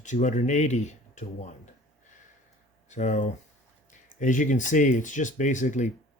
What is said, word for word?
two hundred eighty to one. So as you can see, it's just basically